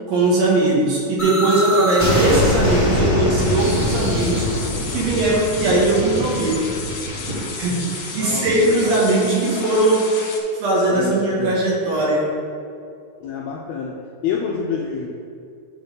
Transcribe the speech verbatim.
com os amigos. E depois, através desses amigos, eu conheci outros amigos que vieram, que aí eu me envolvi. E sempre os amigos que foram fazendo essa minha trajetória. Ah, bacana. Eu, quando fui para